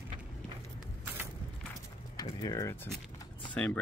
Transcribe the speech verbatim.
Right here, it's the same brand.